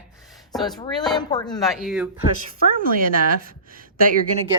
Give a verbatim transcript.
So it's really important that you push firmly enough that you're gonna get